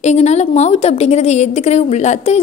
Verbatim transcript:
எங்களால் மவுத் அப்படிங்கிறது ஏற்றுக்கவே முடியல. அத்தை